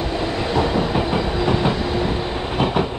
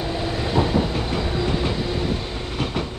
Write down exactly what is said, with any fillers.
(no speech)